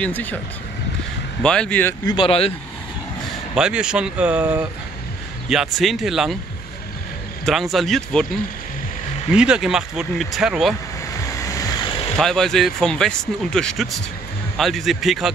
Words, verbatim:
in Sicherheit, weil wir überall, weil wir schon äh, jahrzehntelang drangsaliert wurden, niedergemacht wurden mit Terror, teilweise vom Westen unterstützt, all diese P K